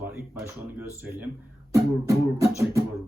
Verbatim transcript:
var. İlk başta onu göstereyim. Vur vur çek vur.